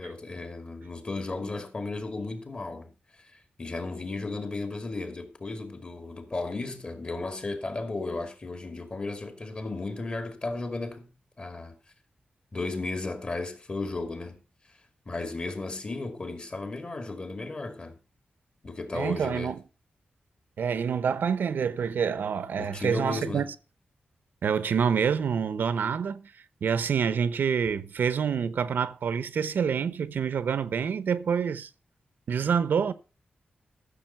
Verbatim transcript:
É, nos dois jogos eu acho que o Palmeiras jogou muito mal. E já não vinha jogando bem no Brasileiro. Depois do, do, do Paulista, deu uma acertada boa. Eu acho que hoje em dia o Palmeiras já tá jogando muito melhor do que estava jogando há dois meses atrás, que foi o jogo, né? Mas mesmo assim, o Corinthians estava melhor, jogando melhor, cara, do que tá É, hoje então, e mesmo. não, é, e não dá pra entender, porque ó, O é, time é fez o uma mesmo, né? sequência. É, o time é o mesmo, não deu nada. E assim, a gente fez um Campeonato Paulista excelente, o time jogando bem, e depois desandou.